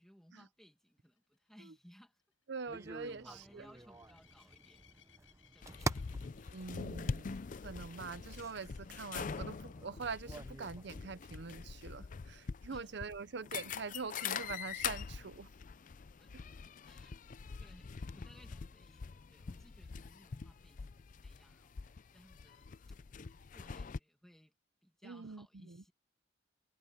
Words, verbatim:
我觉得文化背景可能不太一样。对，我觉得也是要求比较高一点。嗯，可能吧。就是我每次看完，我都不，我后来就是不敢点开评论区了，因为我觉得有时候点开之后，我肯定会把它删除。好一些。